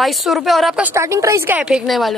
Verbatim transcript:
बाईस सौ रुपए। और आपका स्टार्टिंग प्राइस क्या है फेंकने वाले?